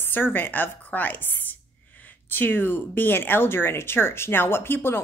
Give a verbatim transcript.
servant of Christ, to be an elder in a church. Now, what people don't